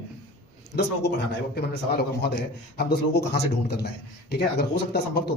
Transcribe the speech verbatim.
दस लोगों को पढ़ाना है। आपके मन में सवाल होगा महोदय हम दस लोगों को कहाँ से ढूंढ कर लाएं, ठीक है। अगर हो सकता है संभव तो